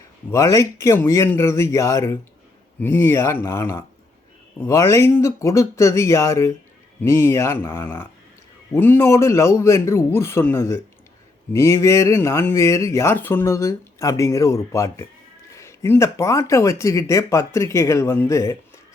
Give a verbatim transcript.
வளைக்க முயன்றது யாரு? நீயா நானா? வளைந்து கொடுத்தது யாரு? நீயா நானா? உன்னோடு லவ் என்று ஊர் சொன்னது, நீ வேறு நான் வேறு யார் சொன்னது அப்படிங்கிற ஒரு பாட்டு. இந்த பாட்டை வச்சுக்கிட்டே பத்திரிகைகள் வந்து